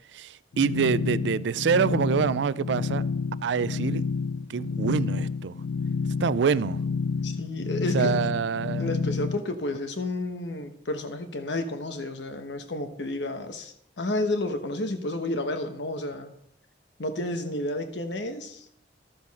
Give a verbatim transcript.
Y de, de, de, de cero, como que bueno, vamos a ver qué pasa, a decir, qué bueno esto. Esto está bueno. Sí, es, o sea... en especial porque pues es un personaje que nadie conoce, o sea, no es como que digas, ah, es de los reconocidos y por eso voy a ir a verla, ¿no? O sea, no tienes ni idea de quién es,